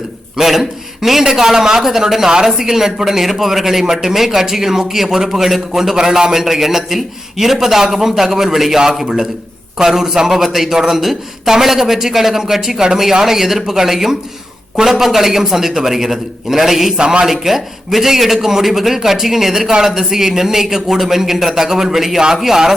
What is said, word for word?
மேலும் நீண்ட காலமாக தன்னுடன் அரசியல் நட்புடன் இருப்பவர்களை மட்டுமே கட்சியில் முக்கிய பொறுப்புகளுக்கு கொண்டு வரலாம் என்ற எண்ணத்தில் இருப்பதாகவும் தகவல் வெளியாகியுள்ளது. கரூர் சம்பவத்தை தொடர்ந்து தமிழக வெற்றிக் கழகம் கட்சி கடுமையான எதிர்ப்புகளையும் குழப்பங்களையும் சந்தித்து வருகிறது. இந்த நிலையை சமாளிக்க விஜய் எடுக்கும் முடிவுகள் கட்சியின் எதிர்கால திசையை நிர்ணயிக்க கூடும் என்கின்ற தகவல் வெளியாகி